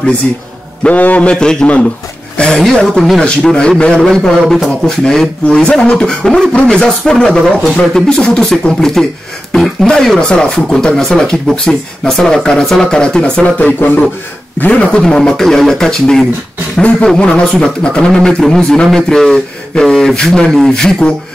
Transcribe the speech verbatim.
plaisir. Bon, maître Kimando. Eh, il y a le connu na chido na, mais il y a pas eu de makofi na. Pour ils ont moto. Au moins les premiers sports là doivent comprendre. Biso photo c'est complété. Na yo na sala full contact, na sala kickboxing, na sala karaté, na sala karaté, na sala taekwondo. Bien na côté mama ya ya catch ndengeni. Lui pour moi na na na quand même mettre musique, na mettre eh vina ni Vico.